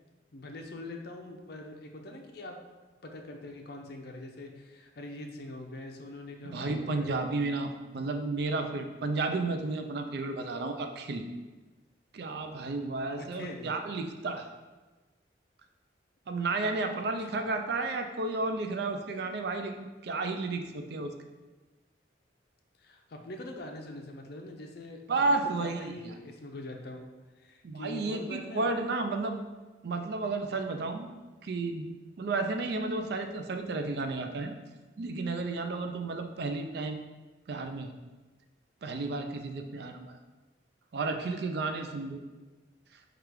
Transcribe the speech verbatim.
भले सुन लेता हूँ, पर एक होता है ना कि आप पता करते हैं कि कौन सिंगर है, जैसे अरिजीत सिंह हो गए, सोनू निगम हो भाई गए। पंजाबी में ना, मतलब मेरा फेवरेट पंजाबी में मैं तुम्हें अपना फेवरेट बता रहा हूँ, अखिल। क्या भाई वॉयस है, और अखिल। क्या लिखता है। अब ना यानी अपना लिखा गाता है या कोई और लिख रहा है उसके गाने भाई, लेकिन क्या ही लिरिक्स होते हैं उसके। अपने को तो गाने सुनने से मतलब है ना, जैसे बस आपको वही पता ही है, इसमें कुछ जाता हूँ भाई, कि एक मोहब्बत एक वर्ड ना, मतलब मतलब अगर सच बताऊं कि मतलब ऐसे नहीं है, मतलब वो सारे सभी तरह के गाने गाता है। लेकिन अगर जान लो, अगर तुम मतलब पहली टाइम प्यार में हो, पहली बार किसी से प्यार हुआ है और अखिल के गाने सुन लो,